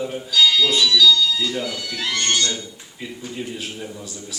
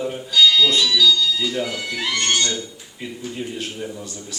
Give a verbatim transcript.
Площаді ділянок під, під будівлі інженерного забезпечення